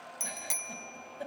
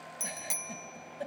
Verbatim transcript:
(no speech)